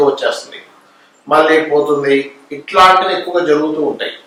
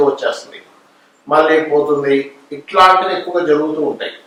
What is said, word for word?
వచ్చేస్తుంది, మళ్ళీ పోతుంది, ఇట్లాంటివి ఎక్కువగా జరుగుతూ ఉంటాయి.